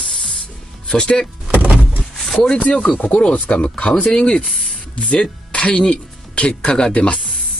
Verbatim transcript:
そして、効率よく心をつかむカウンセリング術。絶対に結果が出ます。